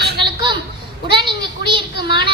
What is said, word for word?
உடன் இங்கு குடியிருக்கும் மாணவ